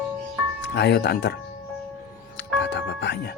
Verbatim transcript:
Ayo tak antar. Kata bapaknya.